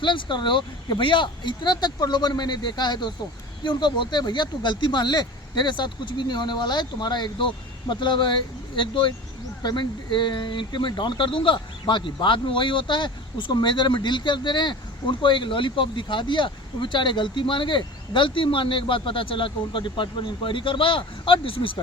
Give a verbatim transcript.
Influence कर रहे हो कि भैया इतना तक प्रलोभन मैंने देखा है दोस्तों कि उनको बोलते हैं भैया तू गलती मान ले, तेरे साथ कुछ भी नहीं होने वाला है, तुम्हारा एक दो मतलब एक दो पेमेंट इंक्रीमेंट डाउन कर दूंगा, बाकी बाद में वही होता है। उसको मेजर में डील कर दे रहे हैं, उनको एक लॉलीपॉप दिखा दिया, वो बेचारे गलती मान गए। गलती मानने के बाद पता चला कि उनका डिपार्टमेंट इंक्वायरी करवाया और डिसमिस कर